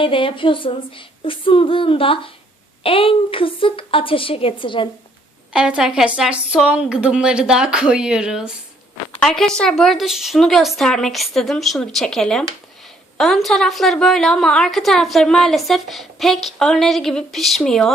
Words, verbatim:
de yapıyorsanız ısındığında en kısık ateşe getirin. Evet arkadaşlar, son gıdımları daha koyuyoruz. Arkadaşlar bu arada şunu göstermek istedim. Şunu bir çekelim. Ön tarafları böyle ama arka tarafları maalesef pek önleri gibi pişmiyor.